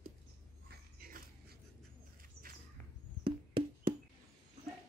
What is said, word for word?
(no speech)